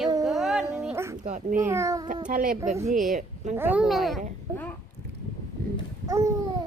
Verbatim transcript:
เกินอันนี้กอดแม่ถ้าเล็บแบบที่มันกระบอยได้